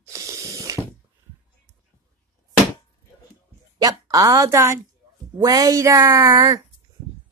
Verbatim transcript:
Yep, all done. Waiter!